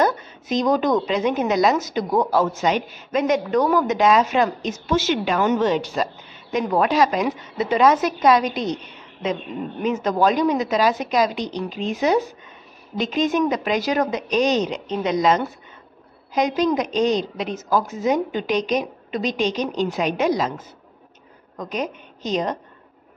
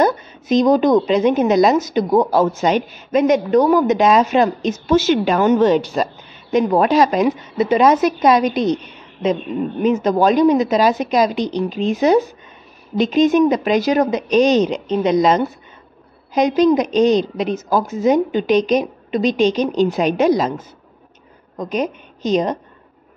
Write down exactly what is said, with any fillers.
C O two present in the lungs to go outside, when the dome of the diaphragm is pushed downwards, then what happens? The thoracic cavity, the means the volume in the thoracic cavity increases, decreasing the pressure of the air in the lungs, helping the air, that is oxygen, to take in, to be taken inside the lungs. Okay, here